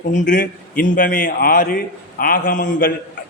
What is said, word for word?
குன்று, இன்பமே ஆறு, ஆகமங்கள்